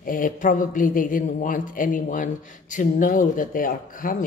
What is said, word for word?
Uh, probably they didn't want anyone to know that they are coming.